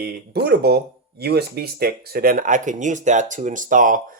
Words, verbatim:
bootable U S B stick, so then I can use that to install